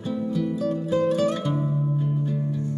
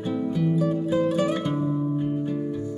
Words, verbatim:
(no speech)